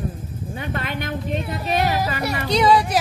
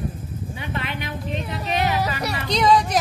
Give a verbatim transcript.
ওনার বায়না উঠেই থাকে। কি হয়েছে?